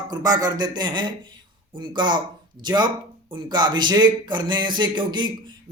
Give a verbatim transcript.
कृपा कर देते हैं। उनका जप, उनका अभिषेक करने से, क्योंकि